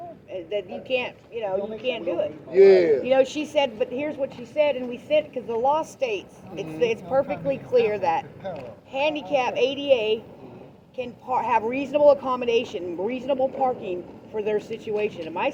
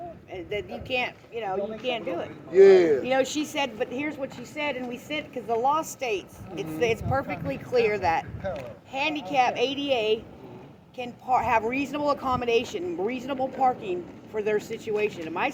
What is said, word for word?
that you can't, you know, you can't do it. Yeah. You know, she said, but here's what she said, and we said, because the law states, it's it's perfectly clear that handicap A D A can par- have reasonable accommodation, reasonable parking for their situation. Am I